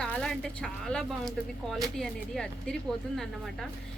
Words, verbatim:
చాలా అంటే చాలా బాగుంటుంది, క్వాలిటీ అనేది అదిరిపోతుంది అన్నమాట.